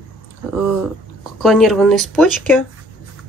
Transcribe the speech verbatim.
клонированные с почки.